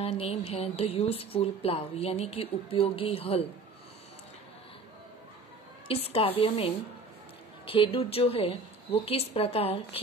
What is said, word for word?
Name है the useful plough यानी कि उपयोगी हल। इस काव्य में खेडूत जो है वो किस प्रकार